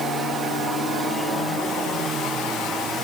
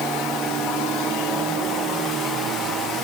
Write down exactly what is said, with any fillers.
(no speech)